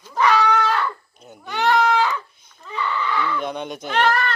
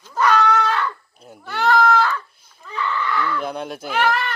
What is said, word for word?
जानाले चाहिँ